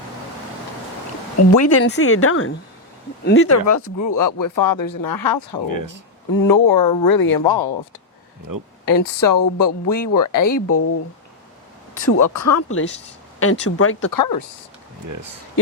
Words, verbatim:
we didn't see it done. Neither yeah. of us grew up with fathers in our household, yes. nor really involved. Nope. And so, but we were able to accomplish and to break the curse. Yes.